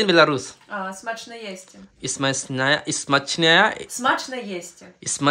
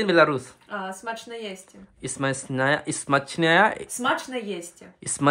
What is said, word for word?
Белорус. А, смачно есть. И смачная, и смачная. Смачно есть.